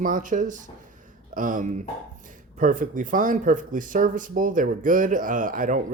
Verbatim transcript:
matchas. Um, perfectly fine, perfectly serviceable. They were good. Uh, I don't